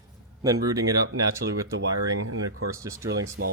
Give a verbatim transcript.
then routing it up naturally with the wiring, and of course just drilling small